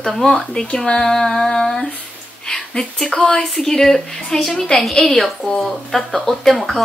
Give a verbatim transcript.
こともできます。めっちゃ可愛すぎる。最初みたいに襟をこうだっと折っても可